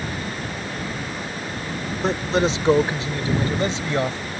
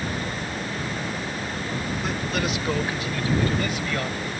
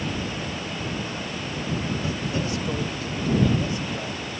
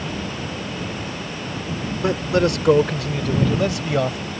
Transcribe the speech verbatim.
Let, let us go, continued the winter. Let us be off.